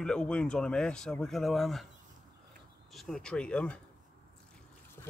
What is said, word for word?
Little wounds on him here, so we're going to um, just going to treat them.